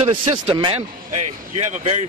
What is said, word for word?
to the system, man. Hey, you have a very